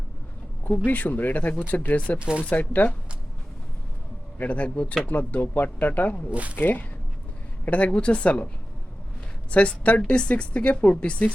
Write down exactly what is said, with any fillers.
খুবই সুন্দর। এটা থাকবে হচ্ছে ড্রেসের ফ্রন্ট সাইডটা, এটা থাকবে হচ্ছে আপনার দোপাট্টাটা। ওকে, এটা থাকবে হচ্ছে সালোয়ার। সাইজ থার্টি সিক্স থেকে ফোরটি সিক্স